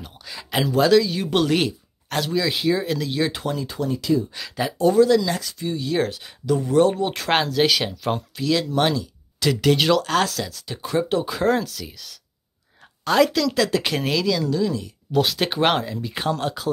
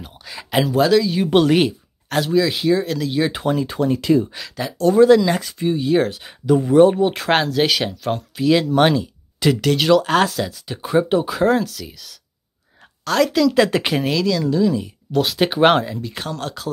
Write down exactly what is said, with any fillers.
And whether you believe, as we are here in the year twenty twenty-two, that over the next few years, the world will transition from fiat money to digital assets to cryptocurrencies, I think that the Canadian loonie will stick around and become a collector.